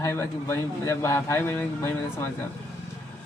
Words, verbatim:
भाई बाकी भाई भाई भाई भाई समाचार